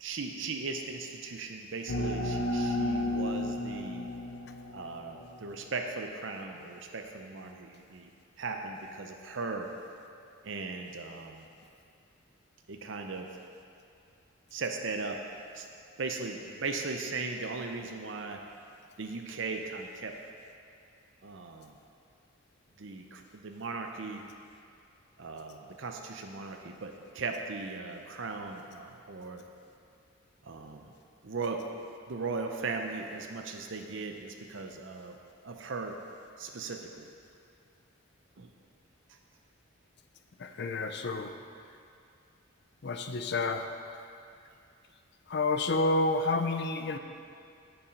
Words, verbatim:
she she is the institution. Basically, she, she was the uh, the respect for the crown, the respect for the monarchy happened because of her, and um, it kind of sets that up. Basically, basically saying the only reason why the U K kind of kept um, the the monarchy, uh, the constitutional monarchy, but kept the uh, crown or um, royal the royal family as much as they did is because of, of her specifically. Yeah. So, what's this? Uh, oh, so how many?